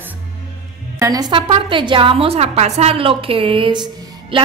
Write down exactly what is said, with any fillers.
En esta parte ya vamos a pasar lo que es